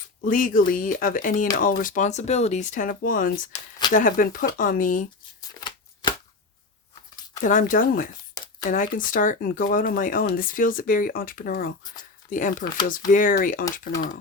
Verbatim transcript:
legally of any and all responsibilities, Ten of Wands, that have been put on me that I'm done with. And I can start and go out on my own. This feels very entrepreneurial. The Emperor feels very entrepreneurial.